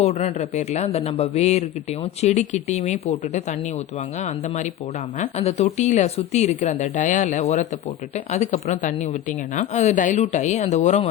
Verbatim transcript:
பவுடர்ன்ற பேர்ல அந்த நம்ம வேர்கிட்டையும் செடிக்கிட்டையுமே போட்டுட்டு தண்ணி ஊற்றுவாங்க. அந்த மாதிரி போடாம அந்த தொட்டியில சுத்தி இருக்கிற அந்த டயால உரத்தை போட்டுட்டு அதுக்கப்புறம் தண்ணி விட்டீங்கன்னா அது டைலூட் ஆகி அந்த உரம்